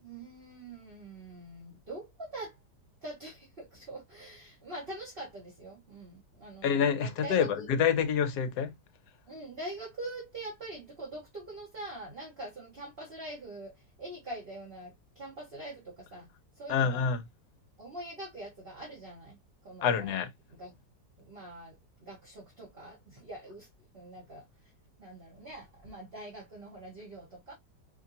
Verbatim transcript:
うーんどこだったというとまあ楽しかったですよ。うん、あのえ、な例えば具体的に教えて。うん、大学ってやっぱりこう独特のさ、なんかそのキャンパスライフ、絵に描いたようなキャンパスライフとかさ、そういうのが思い描くやつがあるじゃない。このあるね。がまあ学食とか、いやなんかなんだろうね、まあ大学のほら授業とか、